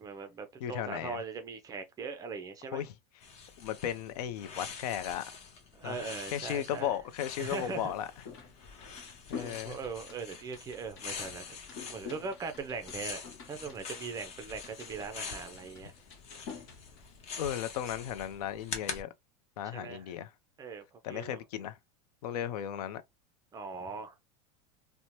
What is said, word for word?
เหมือนเหมือนแบบเป็น อยู่ตรแถงวไหนสาทรอ่ะจะจะมีแขกเยอะอะไรอย่างเงี้ยใช่ไหมอุ้ยมันเป็นไอ้วัดแขกอะเออเออแค่ใช่ชื่อก็ใช่บอกแค่ชื่อก็บ่งบอกละเออเออเออเดี๋ยวพี่ก็คิดเออไม่ใช่นะเหมือนก็กลายเป็นแหล่งแทนอะถ้าตรงไหนจะมีแหล่งเป็นแหล่งก็จะมีร้านอาหารอะไรอย่างเงี้ยเออแล้วตรงนั้นแถวนั้นร้านอินเดียเยอะร้านอาใช่ไหมหารอินเดียเออเพราะแต่พี่ไม่เคยไปกินนะโรงเรียนผมอยู่ตรงนั้นอะอ๋อ